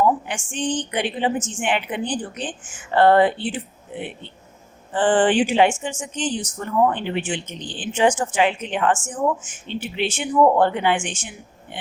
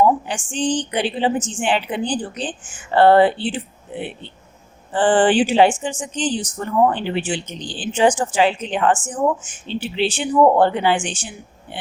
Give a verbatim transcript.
form ऐसी curriculum में चीज़ें ऐड करनी है जो कि यूटिलाइज कर सके, यूज़फुल हो इंडिविजुअल के लिए, इंटरेस्ट ऑफ चाइल्ड के लिहाज से हो, इंटीग्रेशन हो, ऑर्गेनाइजेशन